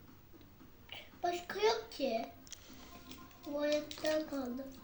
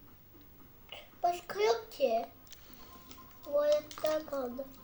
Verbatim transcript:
Başka yok ki. Tuvalette kaldı.